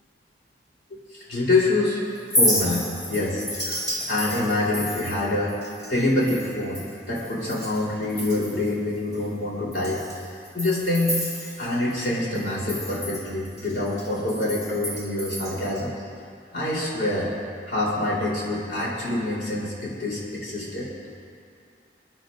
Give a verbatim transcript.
Glitter shoes? Oh man, yes. And imagine if we had a telepathic phone that could somehow read your brain when you don't want to type. You just think, and it sends the message perfectly without autocorrect ruining your sarcasm. I swear, half my text would actually make sense if this existed.